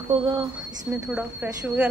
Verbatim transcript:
होगा, इसमें थोड़ा फ्रेश वगैरह